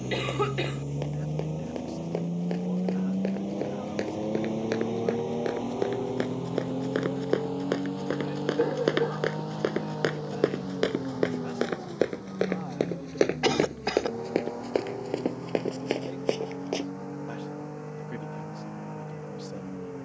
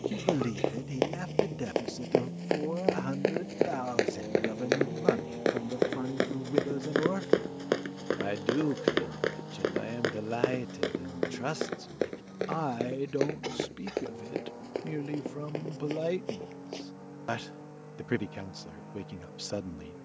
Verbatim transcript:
They have the deficit of four hundred thousand kilometers with the North. I drilled them to land the light and trust. I don't speak of it merely from politeness. But the Privy Councillor, waking up suddenly,